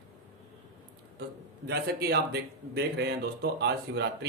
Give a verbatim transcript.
तो जैसा कि आप देख देख रहे हैं दोस्तों, आज शिवरात्रि